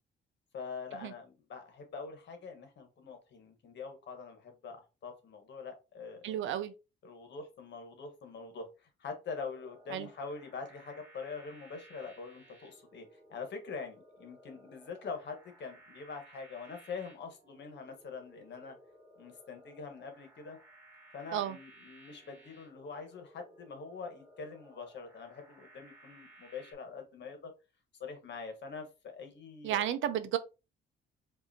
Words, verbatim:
فلأ، اهم. أنا باحب أول حاجة إن إحنا نكون واضحين، يمكن دي أول قاعدة أنا باحب أحطها في الموضوع، لأ آآ حلو أوي. الوضوح ثم الوضوح ثم الوضوح، حتى لو اللي قدّامي حلو. حاول يبعت لي حاجة بطريقة غير مباشرة، لأ باقول له أنت تقصد إيه؟ على فكرة يعني يمكن بالذات لو حد كان بيبعت حاجة وأنا فاهم قصده منها مثلًا، لإن أنا مستنتجها من قبل كده، فأنا م آه. مش بادّي له اللي هو عايزه لحد ما هو يتكلم مباشرةً، أنا باحب اللي قدّامي يكون مباشر على قد ما يقدر وصريح معايا، فأنا في أي يعني أنت بتج